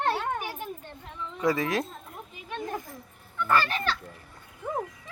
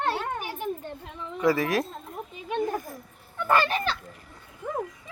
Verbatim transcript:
কই দেখি